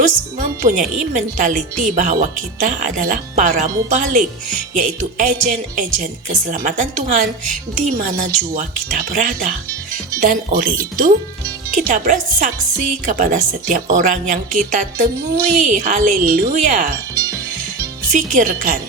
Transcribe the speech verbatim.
harus mempunyai mentaliti bahawa kita adalah para mubalik, yaitu ejen-ejen keselamatan Tuhan di mana jua kita berada. Dan oleh itu, kita bersaksi kepada setiap orang yang kita temui. Haleluya! Fikirkan,